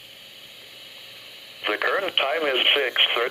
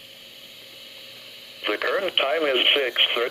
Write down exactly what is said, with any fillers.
The current time is six thirty.